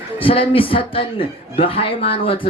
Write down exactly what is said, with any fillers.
ስለሚሰጠን በሃይማኖት